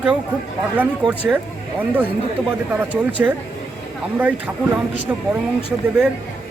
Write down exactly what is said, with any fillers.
কেউ খুব পাগলামি করছে, অন্ধ হিন্দুত্ববাদে তারা চলছে। আমরা এই ঠাকুর রামকৃষ্ণ পরমহংসদেবের